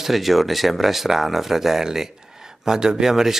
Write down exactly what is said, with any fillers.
I nostri giorni sembra strano, fratelli, ma dobbiamo riscoprire